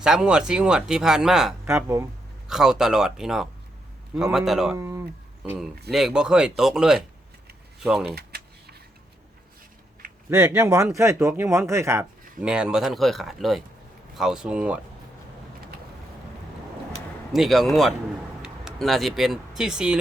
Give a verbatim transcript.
สามงวดสี่งวดที่ผ่านมาครับผมเข้าตลอดพี่น้องเข้ามาตลอดอืมเลขบ่เคยตกเลยช่วงนี้เลขยังบ่ทันเคยตกยังบ่ทันเคยขาดแม่นบ่ทันเคยขาดเลยเข้าสู่งวดนี่ก็งวดน่าสิเป็นที่สี่